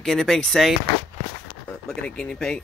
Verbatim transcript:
Guinea pig saying, look at the guinea pig.